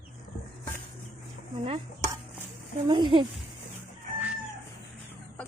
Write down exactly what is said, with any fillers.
Mana? Mana? Pag